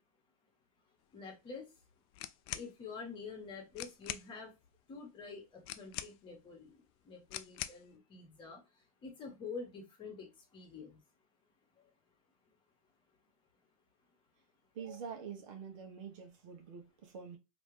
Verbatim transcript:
Naples. If you are near Naples, you have to try authentic Napoli, Neapolitan pizza. It's a whole different experience. Pizza is another major food group for me.